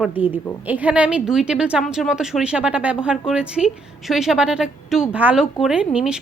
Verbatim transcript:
দিয়ে দিব। এখানে আমি দুই টেবিল চামচের মতো সরিষা বাটা ব্যবহার করেছি। সরিষা বাটাটা একটু ভালো করে নিমিষ